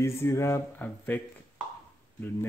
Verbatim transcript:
désirable avec le nerf.